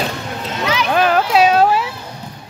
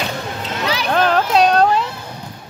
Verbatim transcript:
Oh, okay, Owen.